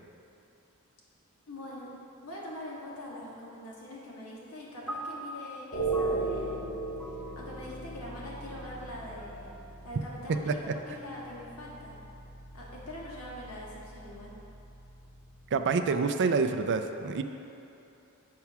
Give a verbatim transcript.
Bueno, voy a tomar en cuenta las recomendaciones que me diste y capaz que mire esa de... Aunque me dijiste que la mala quiero ver la de, la de Capitán América, que es la que me falta. Ah, espero no llevarme la decepción igual. Capaz y te gusta y la disfrutas. Y